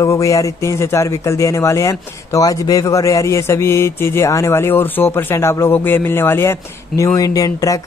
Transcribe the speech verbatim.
लोगों को यार तीन से चार व्हीकल देने वाले हैं। तो आज बेफिक्र यार ये सभी चीजें आने वाली और सौ परसेंट आप लोगों को ये मिलने वाली है न्यू इंडियन ट्रक